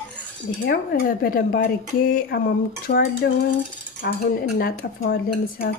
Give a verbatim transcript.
ይሄው በደንብ አድርጌ አማምቼዋለሁ። አሁን እናጠፋዋለን እሳት